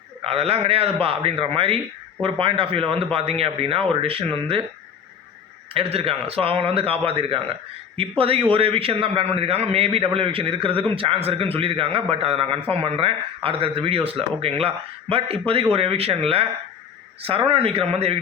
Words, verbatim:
அதெல்லாம் கிடையாதுப்பா அப்படின்ற மாதிரி ஒரு பாயிண்ட் ஆஃப் வியூவில் வந்து பார்த்தீங்க அப்படின்னா ஒரு டெசிஷன் வந்து எடுத்திருக்காங்க. ஸோ அவங்கள வந்து காப்பாற்றிருக்காங்க. இப்போதைக்கு ஒரு எவிக்ஷன் தான் பிளான் பண்ணியிருக்காங்க. மேபி டபுள் எவிக்ஷன் இருக்கிறதுக்கும் சான்ஸ் இருக்குன்னு சொல்லியிருக்காங்க. பட் அதை நான் கன்ஃபார்ம் பண்ணுறேன் அடுத்தடுத்த வீடியோஸில், ஓகேங்களா. பட் இப்போதைக்கு ஒரு எவிக்ஷனில் சரவணன் விக்ரம் வந்து